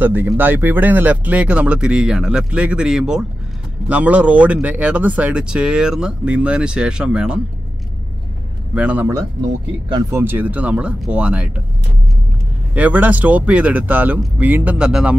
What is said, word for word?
ശ്രദ്ധിക്കും. ദാ ഇപ്പോൾ ഇവിടെ നിന്ന് ലെഫ്റ്റിലേക്ക് നമ്മൾ തിരിയുകയാണ്. ലെഫ്റ്റിലേക്ക് തിരിയുമ്പോൾ നമ്മൾ റോഡിൻ്റെ ഇടത് സൈഡ് ചേർന്ന് നിന്നതിന് ശേഷം വേണം വേണം നമ്മൾ നോക്കി കൺഫേം ചെയ്തിട്ട് നമ്മൾ പോകാനായിട്ട്. എവിടെ സ്റ്റോപ്പ് ചെയ്തെടുത്താലും വീണ്ടും തന്നെ നമ്മൾ